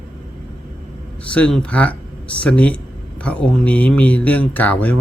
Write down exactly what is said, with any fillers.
ซึ่งพระสนิพระองค์นี้มีเรื่องกล่าวไว้